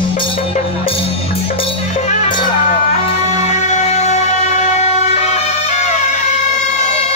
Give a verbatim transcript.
(no speech)